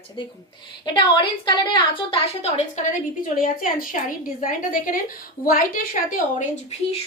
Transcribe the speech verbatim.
আচ্ছা দেখুন এটা অরেঞ্জ কালারের আঁচল, তার সাথে অরেঞ্জ কালারের বিপি চলে যাচ্ছে। এন্ড শাড়ির ডিজাইনটা দেখে নেন, হোয়াইটের সাথে অরেঞ্জ, ভীষণ